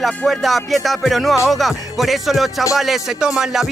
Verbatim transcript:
La cuerda aprieta pero no ahoga, por eso los chavales se toman la vida.